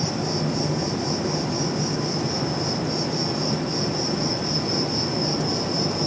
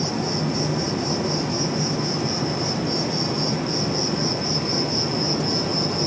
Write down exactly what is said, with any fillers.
(no speech)